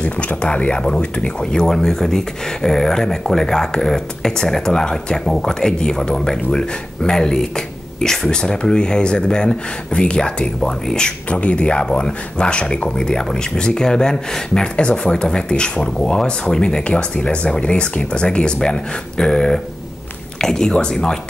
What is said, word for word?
Itt most a Tháliában úgy tűnik, hogy jól működik. Remek kollégák egyszerre találhatják magukat egy évadon belül mellék és főszereplői helyzetben, vígjátékban és tragédiában, vásári komédiában és musicalben, mert ez a fajta vetésforgó az, hogy mindenki azt érezze, hogy részként az egészben ö, egy igazi nagy